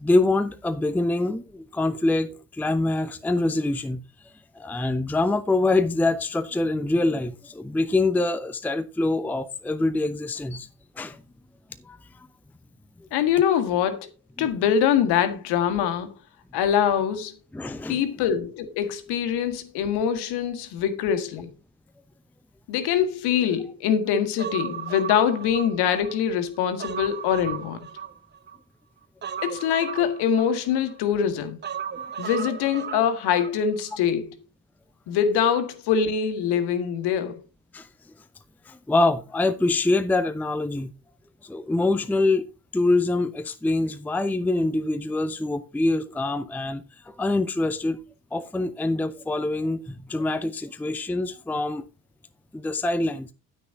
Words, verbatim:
They want a beginning, conflict, climax, and resolution. And drama provides that structure in real life, so breaking the static flow of everyday existence. And you know what? To build on that drama allows people to experience emotions vigorously. They can feel intensity without being directly responsible or involved. It's like a emotional tourism, visiting a heightened state without fully living there. Wow, I appreciate that analogy. So, emotional tourism explains why even individuals who appear calm and uninterested often end up following dramatic situations from the sidelines.